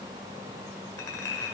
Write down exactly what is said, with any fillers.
(no speech)